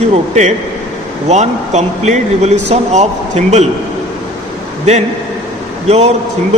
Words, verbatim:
you rotate one complete revolution of thimble, then your thimble